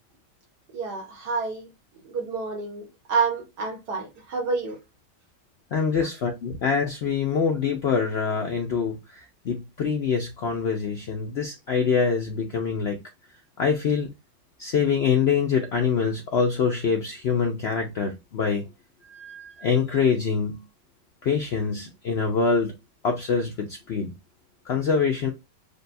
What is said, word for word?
Yeah, hi, good morning. I'm I'm fine. How are you? I'm just fine. As we move deeper uh, into the previous conversation, this idea is becoming like I feel saving endangered animals also shapes human character by encouraging patience in a world obsessed with speed. Conservation